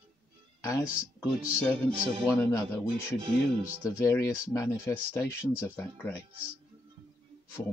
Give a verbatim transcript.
As good servants of one another, we should use the various manifestations of that grace.